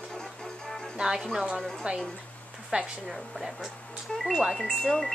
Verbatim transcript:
Now I can no longer claim perfection or whatever. Ooh, I can still